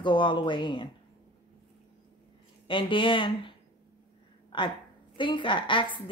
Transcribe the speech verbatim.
go all the way in. And then I think I accidentally